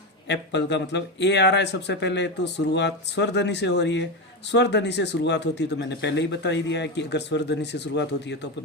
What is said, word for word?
Apple का मतलब ए आ रहा है सबसे पहले, तो शुरुआत स्वर ध्वनि से हो रही है। स्वर ध्वनि से शुरुआत होती है तो मैंने पहले ही बता ही दिया है कि अगर स्वर ध्वनि से शुरुआत होती है तो अपन